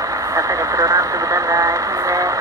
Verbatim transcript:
Tapi ada perorang tu berjalan.